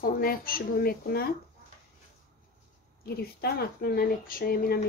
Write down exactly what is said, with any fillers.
خانه خوش بو میکند گرفتم. اکنون نمیکشه، یعنی